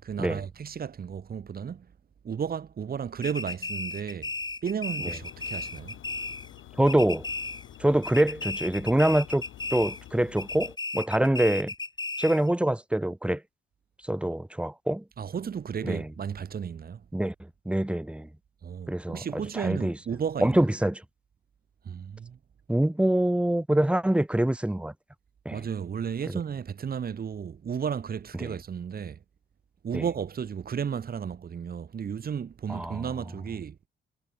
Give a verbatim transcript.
그 네. 나라의 택시 같은 거 그런 것보다는 우버가 우버랑 그랩을 많이 쓰는데 B님은 혹시 네. 어떻게 하시나요? 저도 저도 그랩 좋죠. 이제 동남아 쪽도 그랩 좋고 뭐 다른데 최근에 호주 갔을 때도 그랩 써도 좋았고. 아 호주도 그랩이 네. 많이 발전해 있나요? 네, 네, 네, 네. 어, 그래서 혹시 아주 잘 돼 호주에는 있어요. 우버가 엄청 있나요? 비싸죠. 음, 우버보다 사람들이 그랩을 쓰는 것 같아요. 네, 맞아요. 원래 그랩. 예전에 베트남에도 우버랑 그랩 두 개가 네, 있었는데 네. 우버가 없어지고 그랩만 살아남았거든요. 근데 요즘 보면 동남아 아, 쪽이